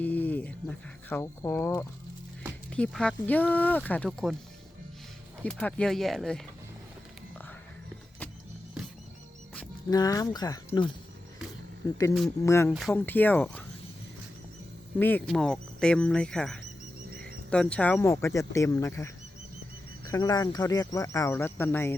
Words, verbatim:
นะคะเขาขอที่พักเยอะค่ะทุกคนที่พักเยอะแยะเลยงามค่ะนุ่นมันเป็นเมืองท่องเที่ยวเมฆหมอกเต็มเลยค่ะตอนเช้าหมอกก็จะเต็มนะคะข้างล่างเขาเรียกว่าอ่าวรัตนัย